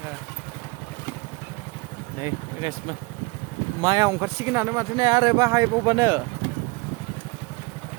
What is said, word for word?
नै गासिबो माइआ ओंखारसिगोनानो माथो नै आरो बाहायबावबानो